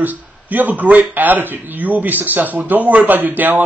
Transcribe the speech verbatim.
You have a great attitude. You will be successful. Don't worry about your downline.